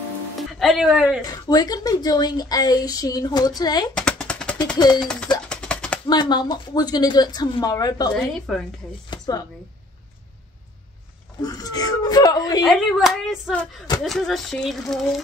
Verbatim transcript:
Anyways, we're gonna be doing a Shein haul today because my mum was gonna do it tomorrow, but we... Is phone case? But... but we... Anyway, so this is a Shein haul.